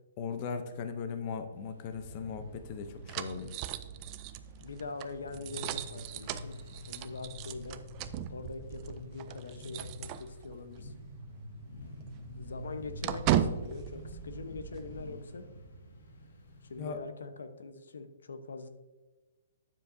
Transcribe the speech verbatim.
Orada artık hani böyle muha- makarası, muhabbeti de çok şey oluyor. Bir daha oraya gelmeyeceğim bahsediyorum. Şimdi bazı şeyler oradaki yapabildiğin alakalı yapmak istiyor olabilirsin. Zaman geçiyor. Çok sıkıcı mı geçiyor günler yoksa? Şimdi ya, erken kalktığınız için çok fazla